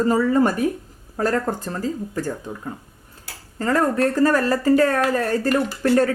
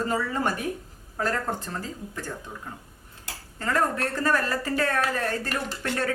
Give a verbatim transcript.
നുള്ളു മതി, വളരെ കുറച്ച് മതി ഉപ്പ് ചേർത്ത് കൊടുക്കണം. നിങ്ങൾ ഉപയോഗിക്കുന്ന വെള്ളത്തിൻ്റെ ഇതിൽ ഉപ്പിൻ്റെ ഒരു